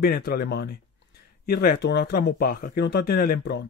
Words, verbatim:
bene tra le mani. Il retro ha una trama opaca che non trattiene le impronte.